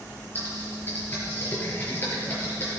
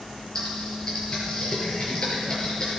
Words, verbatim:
(no speech)